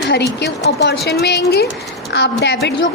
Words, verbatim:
हरी के ऑपोर्शन में आएंगे। आप डेबिट जो